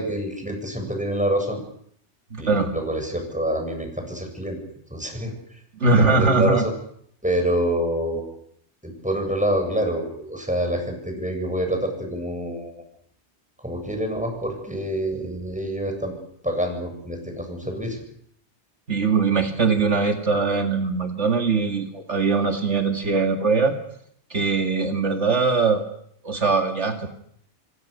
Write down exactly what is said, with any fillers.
que el cliente siempre tiene la razón, claro. Lo cual es cierto, a mí me encanta ser cliente, entonces tengo la razón, pero por otro lado, claro, o sea, la gente cree que puede tratarte como, como quiere nomás porque ellos están pagando, en este caso, un servicio. Y pues, imagínate que una vez estaba en el McDonald's y había una señora en silla de ruedas que en verdad, o sea, ya